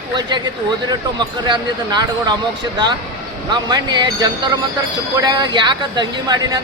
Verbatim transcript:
ವಜ್ಜಾಗಿತ್ತು ಓದಿರಿಟ್ಟು ಮಕ್ಕಳು ಅಂದಿದ್ದು ನಾಡು ಕೂಡ ಅಮೋಕ್ಷಿದ್ದ ನಾವು ಮೊನ್ನೆ ಜಂತರ್ ಮಂತರ್ ಚಿಕ್ಕೋಡಿಯಾಗ ಯಾಕೆ ದಂಗೆ ಮಾಡಿನ